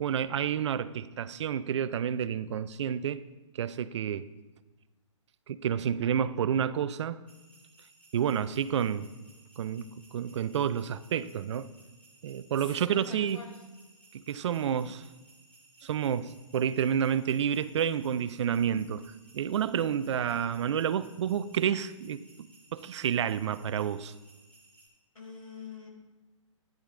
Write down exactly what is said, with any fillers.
Bueno, hay, hay una orquestación, creo, también del inconsciente que hace que, que, que nos inclinemos por una cosa, y bueno, así con, con, con, con todos los aspectos, ¿no? Eh, por lo que yo creo sí que, que somos, somos por ahí tremendamente libres, pero hay un condicionamiento. Eh, una pregunta, Manuela, ¿vos, vos, vos crees, eh, qué es el alma para vos?